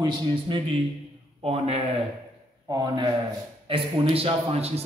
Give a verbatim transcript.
functions, maybe on uh, on uh, exponential functions